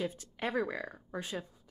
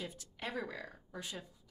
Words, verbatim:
shift everywhere or shift